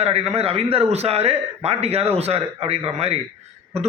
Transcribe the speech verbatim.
அப்படின்ற மாதிரி ரவீந்தர் உஷாரு மாட்டிக்காத உஷாரு அப்படின்ற மாதிரி முத்து